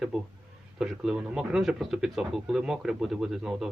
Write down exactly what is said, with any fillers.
Бо теж, коли воно мокре, воно вже просто підсохло. Коли мокре буде, буде знову довго.